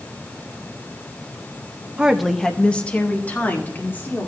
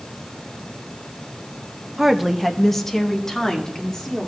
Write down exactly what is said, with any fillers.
Hardly had Miss Terry time to conceal